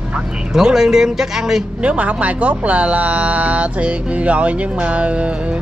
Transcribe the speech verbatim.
Ngủ liền đêm chắc ăn đi. Nếu mà không mài cốt là là thì rồi, nhưng mà